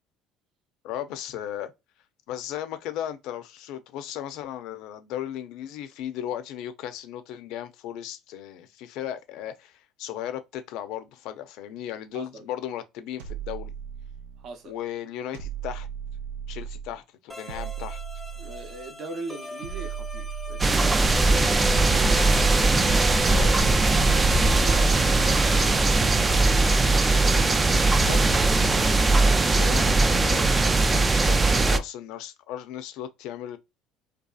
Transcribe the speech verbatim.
اه بس بس زي ما كده انت لو شو تبص مثلا الدوري الانجليزي، في دلوقتي نيوكاسل، نوتنجهام فورست، آه، في فرق آه، صغيره بتطلع برضه فجاه، فاهمني؟ يعني دول حصل. برضه مرتبين في الدوري. حصل. واليونايتد تحت، تشيلسي تحت، توتنهام تحت. الدوري الانجليزي خطير. اصلا أرس- ارن سلوت يعمل